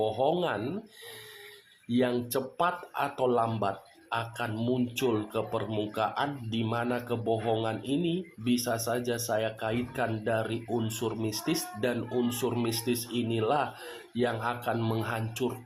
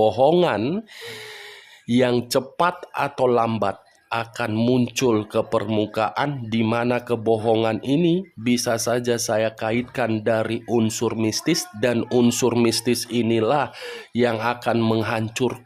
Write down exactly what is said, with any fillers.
Bohongan yang cepat atau lambat akan muncul ke permukaan, di mana kebohongan ini bisa saja saya kaitkan dari unsur mistis, dan unsur mistis inilah yang akan menghancurkan